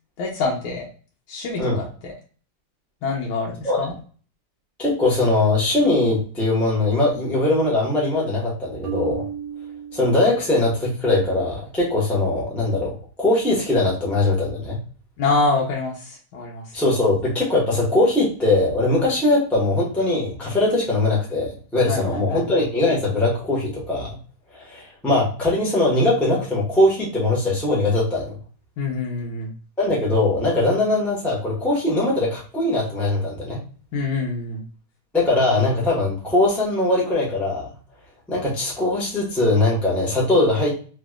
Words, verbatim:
大地さんって趣味とかうん。って何があるんですか？結構その趣味っていうものの今、呼べるものがあんまり今までなかったんだけど、その大学生になった時くらいから結構その、なんだろう、コーヒー好きだなって思い始めたんだよね。ああー、わかります。わかります。そうそう。で、結構やっぱさ、コーヒーって、俺昔はやっぱもう本当にカフェラテしか飲めなくて、いわゆるはいそのもう本当はいはい。に苦いさ、ブラックコーヒーとか、まあ仮にその苦くなくてもコーヒーってもの自体すごい苦手だったのよ。うんうんなんだけど、なんかだんだんだんだんさ、これコーヒー飲めたらかっこいいなって思い始めたんだよね。うんうん。うんうんうん。だから、なんか多分、高さんの終わりくらいから、なんか少しずつ、なんかね、砂糖が入っ